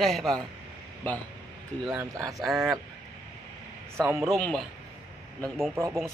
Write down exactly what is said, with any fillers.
Đây bà bà cứ làm sạch sạch xong rum mà đừng bông pro bông